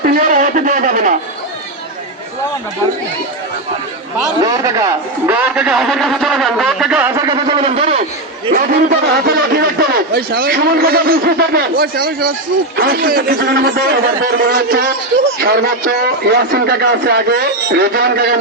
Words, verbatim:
Clear হতে দেওয়া যাবে না। গৌর কাকা গৌর কাকা হাসের কাছে চলে যান, গৌর কাকা হাসের কাছে চলে যান। ধরে লাঠি নিতে হবে, হাতে লাঠি রাখতে হবে। সুমন কাকা পিছিয়ে থাকবেন। কিছুক্ষণের মধ্যে সর্বোচ্চ ইয়াসিন কাকা আছে আগে, রেজান কাকা